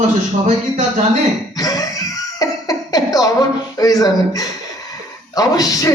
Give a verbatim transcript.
সবাই কি তা জানে? অবশ্যই জানে, অবশ্যই।